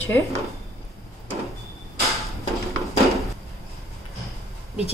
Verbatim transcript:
છે.